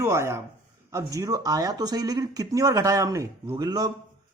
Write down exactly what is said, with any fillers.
Zero आया। अब zero आया तो सही, लेकिन कितनी बार घटाया हमने वो गिन लो। अब